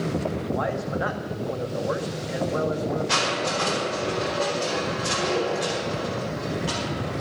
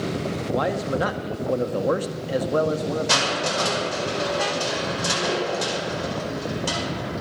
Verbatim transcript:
Why is monotony one of the worst as well as one of the